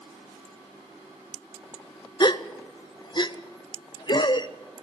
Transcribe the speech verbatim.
(no speech)